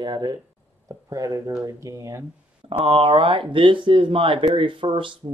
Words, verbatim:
At it, the Predator again. Alright, this is my very first